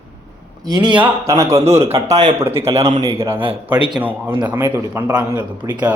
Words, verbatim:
இனியா தனக்கு வந்து ஒரு கட்டாயப்படுத்தி கல்யாணம் பண்ணி வைக்கிறாங்க, படிக்கணும், அந்த சமயத்தை இப்படி பண்ணுறாங்கங்கிறது பிடிக்காது.